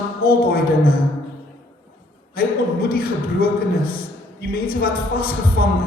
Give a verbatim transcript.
al daai dinge. Hy ontmoet die gebrokenes, die mense wat vasgevang